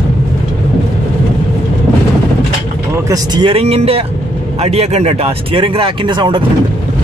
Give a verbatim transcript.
Okay, സ്റ്റിയറിങ്ങിൻ്റെ അടിയൊക്കെ ഉണ്ട് കേട്ടോ. സ്റ്റിയറിംഗ് ക്രാക്കിൻ്റെ സൗണ്ടൊക്കെ ഉണ്ട്.